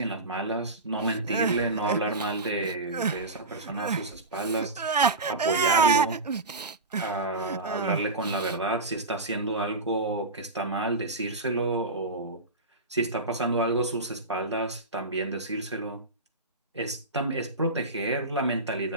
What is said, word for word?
en las malas, no mentirle, no hablar mal de, de esa persona a sus espaldas, apoyarlo, a hablarle con la verdad, si está haciendo algo que está mal, decírselo, o si está pasando algo a sus espaldas, también decírselo. Es, tam- es proteger la mentalidad